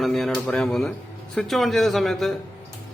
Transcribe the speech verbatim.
ഞാനിവിടെ പറയാൻ പോകുന്നത് സ്വിച്ച് ഓൺ ചെയ്ത സമയത്ത്